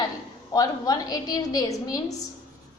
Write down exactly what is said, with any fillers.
or one hundred eighty days means